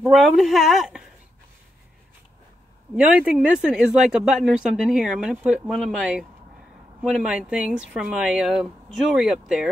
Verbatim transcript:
brown hat. The only thing missing is like a button or something here. I'm gonna put one of my one of my things from my uh, jewelry up there.